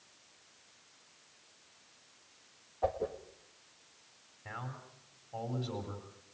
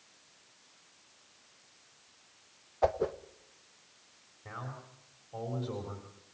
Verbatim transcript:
Now, all is over.